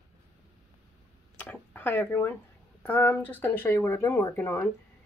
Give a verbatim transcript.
Hi everyone, I'm just going to show you what I've been working on.